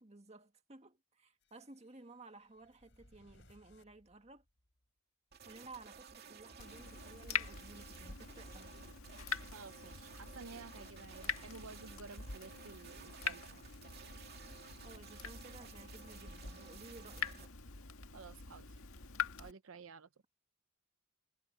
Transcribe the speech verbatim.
بالظبط. خلاص انتي قولي لماما على حوار حتة، يعني بما ان العيد قرب، قولي لها على فكرة اللحمة الضاني بالطريقة اللي انا قلتها لك دي، هتفرق قوي. خلاص ماشي، حاسه ان هي هيعجبها، هي بتحب برضه تجرب الحاجات المختلفه وبتاع. اه اذا كان كده هتعجبها جدا، وقولي لي رأيك بقى. خلاص حاضر، هقولك رأيي على طول.